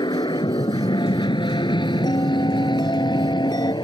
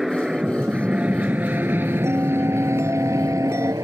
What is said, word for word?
(no speech)